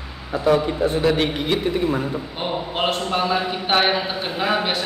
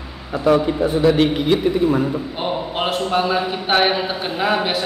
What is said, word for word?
atau kita sudah digigit itu gimana tuh? Oh, kalau seumpama kita yang terkena biasa